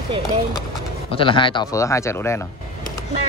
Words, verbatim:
Chè đen. Có thể là hai tàu phớ, hai chè đậu đen à? Ba